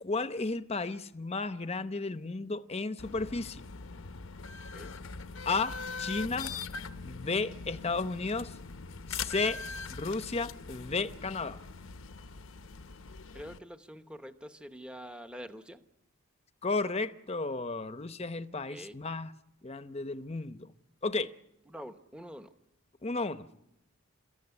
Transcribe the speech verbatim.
¿Cuál es el país más grande del mundo en superficie? A, China, B, Estados Unidos, C, Rusia, D, Canadá. Creo que la opción correcta sería la de Rusia. Correcto, Rusia es el país okay. más grande del mundo. Ok. Uno a uno, uno a uno. Uno a uno.